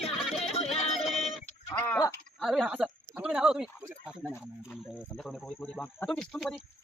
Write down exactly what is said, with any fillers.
Ah, ah, तुम्ही ना तुम्ही तुम्ही तुम्ही तुम्ही